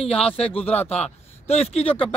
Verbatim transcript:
यहाँ से गुजरा था। तो इसकी जो